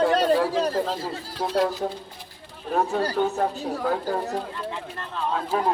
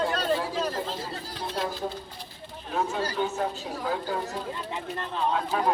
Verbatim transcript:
Result is action, right?